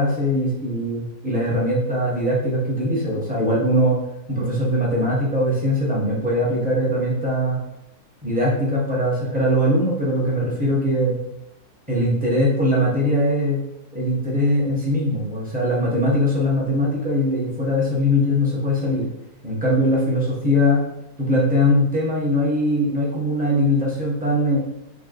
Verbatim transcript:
Y, y las herramientas didácticas que utilice. O sea, igual uno, un profesor de matemática o de ciencia también puede aplicar herramientas didácticas para acercar a los alumnos, pero lo que me refiero es que el interés por la materia es el interés en sí mismo. O sea, las matemáticas son las matemáticas y fuera de esos límites no se puede salir. En cambio, en la filosofía tú planteas un tema y no hay, no hay como una limitación tan